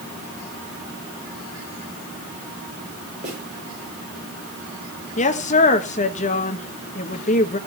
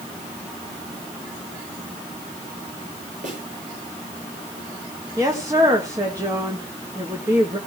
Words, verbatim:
Yes, sir, said John. It would be